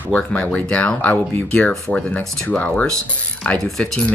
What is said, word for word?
work my way down. I will be here for the next two hours. I do fifteen